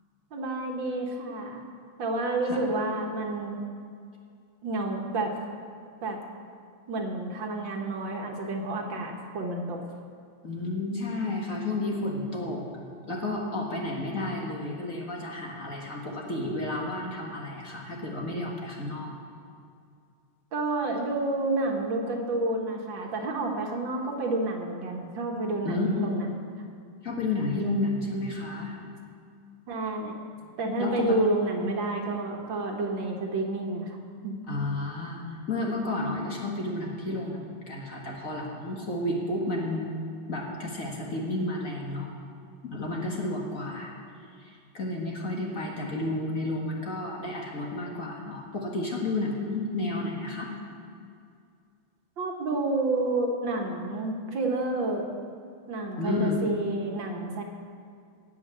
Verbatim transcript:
สบายดีค่ะแต่ว่ารู้สึกว่าครับมันเหงาแบบแบบเหมือนพลังงานน้อยอาจจะเป็นเพราะอากาศฝนมันตกอืมใช่ค่ะช่วงนี้ฝนตกแล้วก็ออกไปไหนไม่ได้เลยก็เลยว่าจะหาอะไรทำปกติเวลาว่างทำอะไรอะค่ะถ้าเกิดว่าไม่ได้ออกไปข้างนอกก็ดูหนังดูการ์ตูนนะคะแต่ถ้าออกไปข้างนอกก็ไปดูหนังเหมือนกันชอบไปดูหนังอืมที่โรงหนังค่ะชอบไปดูหนังที่โรงหนังใช่ไหมคะใช่แต่ถ้าไปดูแล้วปกติโรงหนังไม่ได้ก็ก็ดูในสตรีมมิ่งนะคะอืมอ่าเมื่อเมื่อก่อนเราก็ชอบไปดูหนังที่โรงหนังเหมือนกันค่ะแต่พอหลังโควิดปุ๊บมันแบบกระแสสตรีมมิ่งมาแรงเนาะแล้วมันก็สะดวกกว่าก็เลยไม่ค่อยได้ไปแต่ไปดูในโรงมันก็ได้อรรถรสมากกว่าเนาะปกติชอบดูหนังแนวไหนอะคะ ชอบดูหนังทริลเลอร์หนังแฟอืมนตาซีหนังไซ